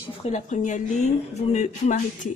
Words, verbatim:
Chiffrez la première ligne, vous me, vous m'arrêtez.